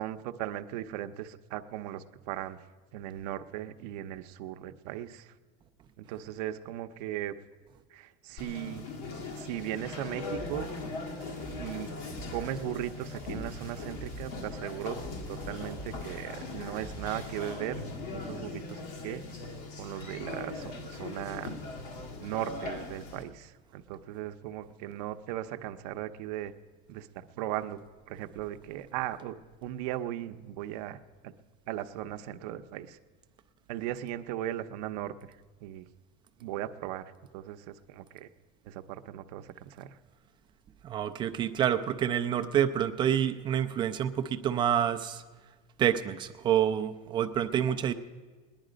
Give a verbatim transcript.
son totalmente diferentes a como los preparan en el norte y en el sur del país. Entonces es como que si, si vienes a México y comes burritos aquí en la zona céntrica, te aseguro totalmente que no es nada que ver los burritos que con los de la zo- zona norte del país. Entonces es como que no te vas a cansar de aquí de, de estar probando. Por ejemplo, de que, ah, u- un día voy, voy a, a, a la zona centro del país. Al día siguiente voy a la zona norte y voy a probar. Entonces es como que esa parte no te vas a cansar. Ah, ok, ok, claro, porque en el norte de pronto hay una influencia un poquito más Tex-Mex o, o de pronto hay mucha